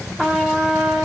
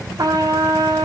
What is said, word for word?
Uh,